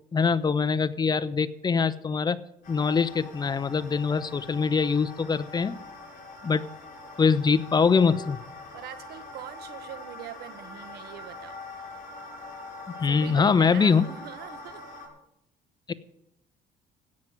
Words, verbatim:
है ना। तो मैंने कहा कि यार देखते हैं आज तुम्हारा नॉलेज कितना है, मतलब दिन भर सोशल मीडिया यूज़ तो करते हैं बट क्विज जीत पाओगे मुझसे? और आजकल कौन सोशल मीडिया पे नहीं है ये बताओ। हम्म, हाँ मैं भी हूँ।